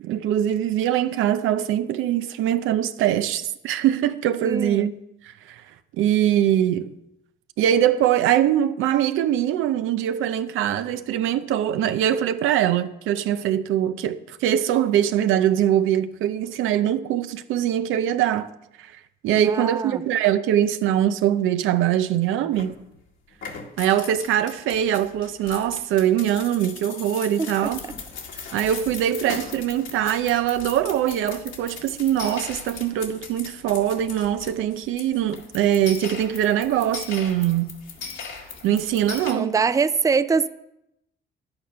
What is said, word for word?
Inclusive, via lá em casa, estava sempre instrumentando os testes que eu fazia. Hum. E, e aí depois, aí uma amiga minha, um um dia foi lá em casa, experimentou, na- e aí eu falei pra ela que eu tinha feito, que, porque esse sorvete, na verdade, eu desenvolvi ele porque eu ia ensinar ele num curso de cozinha que eu ia dar. E aí, quando eu falei Ah, pra ela que eu ia ensinar um sorvete à base de inhame, aí ela fez cara feia, ela falou assim, nossa, inhame, que horror e tal. Aí eu fui, dei pra ela experimentar e ela adorou. E ela ficou tipo assim, nossa, você tá com um produto muito foda, irmão, você tem que. É, isso aqui tem que virar negócio, não, não ensina, não não. dá receitas